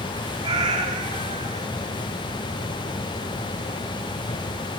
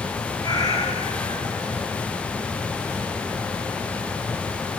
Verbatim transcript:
(no speech)